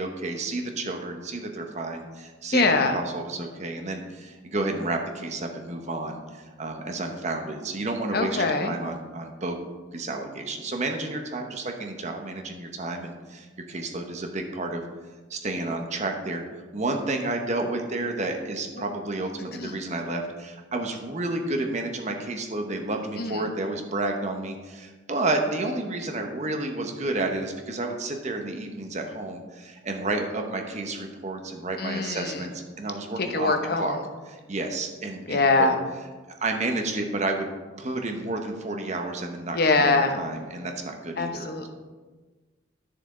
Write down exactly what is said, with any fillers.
okay, see the children, see that they're fine, see that the Yeah. household is okay, and then you go ahead and wrap the case up and move on um, as unfounded. So you don't want to waste your Okay. time on on bogus allegations. So managing your time, just like any job, managing your time and your caseload is a big part of staying on track there. One thing I dealt with there that is probably ultimately the reason I left, I was really good at managing my caseload. They loved me for Mhm. it. They always bragged on me. But the only reason I really was good at it is because I would sit there in the evenings at home and write up my case reports and write my Mm. assessments, and I was Take working your off work the clock. home. Yes, and and so Yeah. I managed it, but I would put in more than forty hours and then not clear my Yeah. time, and that's not good either. Absolutely.